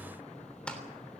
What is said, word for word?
(no speech)